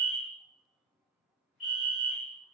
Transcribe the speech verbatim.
(no speech)